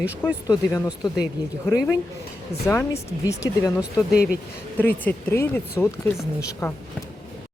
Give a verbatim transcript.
знижкою сто дев'яносто дев'ять гривень замість двісті дев'яносто дев'ять, тридцять три відсотки знижка.